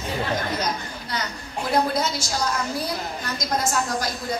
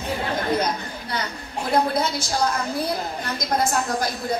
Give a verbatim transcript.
Iya. Nah, mudah-mudahan insya Allah amin nanti pada saat Bapak Ibu datang